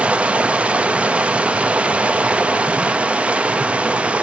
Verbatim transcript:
(no speech)